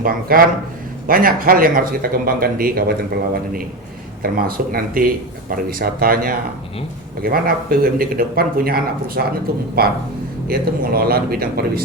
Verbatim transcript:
Kembangkan banyak hal yang harus kita kembangkan di Kabupaten Pelalawan ini, termasuk nanti pariwisatanya. Mm-hmm. Bagaimana P U M D ke depan punya anak perusahaan itu empat, yaitu mengelola di bidang pariwisata.